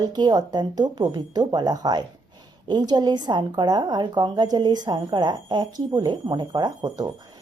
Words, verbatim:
জলকে অত্যন্ত পবিত্র বলা হয়। এই জলে স্নান করা আর গঙ্গা জলে স্নান করা একই বলে মনে করা হতো।